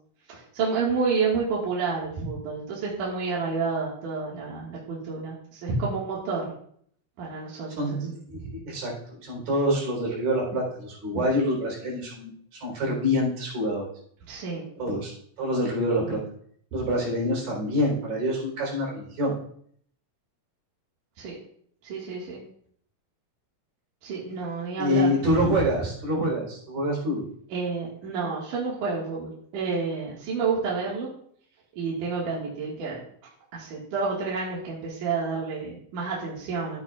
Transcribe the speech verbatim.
Son, es muy, es muy popular el fútbol, entonces está muy arraigado en toda la, la cultura. Entonces es como un motor para nosotros Son, eso. y- y- exacto, y son todos los del Río de la Plata, los uruguayos, los brasileños, son, son fervientes jugadores, Sí, todos, todos los del Río de la Plata. Los brasileños también, para ellos es un- casi una religión. sí, sí, sí, sí. Sí, no, ni hablar. Y tú lo juegas, tú lo juegas, tú juegas fútbol. Eh, no, yo no juego fútbol. Eh, sí me gusta verlo y tengo que admitir que hace dos o tres años que empecé a darle más atención